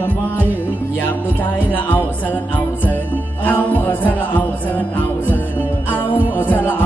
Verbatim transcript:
อยากดูใจละเอาเสิร์นเอาเสิร์นเอาเสิร์นเอาเสิร์นเอาเสิร์นเอาเสิร์น